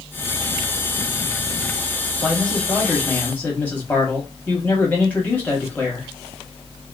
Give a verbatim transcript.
"Why, Missus Rogers, ma'am," said Missus Bartle, "you've never been introduced, I declare."